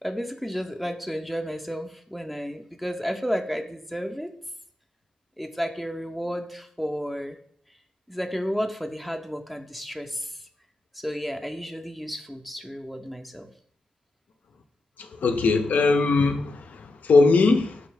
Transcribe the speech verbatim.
I basically just like to enjoy myself when I because I feel like I deserve it. It's like a reward for it's like a reward for the hard work and the stress. So yeah, I usually use food to reward myself. Okay. Um, for me.